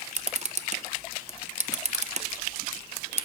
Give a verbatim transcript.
(no speech)